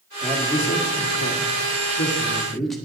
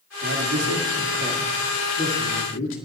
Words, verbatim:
had a visit from Clark, Christian reached